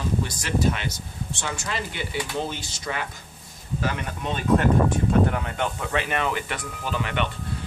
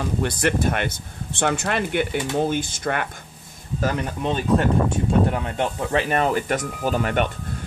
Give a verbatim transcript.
with zip ties. So I'm trying to get a MOLLE strap, I mean a MOLLE clip to put that on my belt, but right now it doesn't hold on my belt.